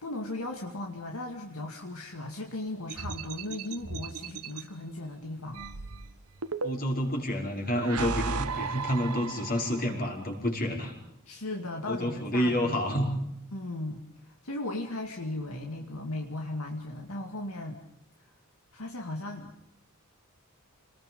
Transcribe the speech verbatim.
不能说要求放低吧，但它就是比较舒适啊。其实跟英国差不多，因为英国其实不是个很卷的地方。欧洲都不卷了，你看欧洲比他们都只上四天班，都不卷了。是的，欧洲福利又好。嗯，其实我一开始以为那个美国还蛮卷的，但我后面发现好像